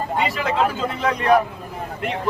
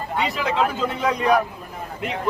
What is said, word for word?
டிஷர்ட்டை கட்டு சொன்னீங்களா இல்லையா?